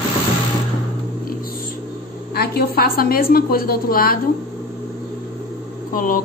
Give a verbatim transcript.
Isso. Aqui eu faço a mesma coisa do outro lado. Coloco